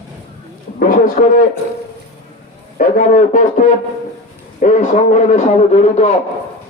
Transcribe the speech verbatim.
বিশেষ করে এখানে উপস্থিত এই সংগ্রামের সাথে জড়িত